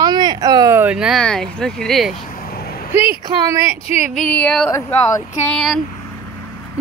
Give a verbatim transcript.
Comment. Oh, nice. Look at this. Please comment to the video if y'all can.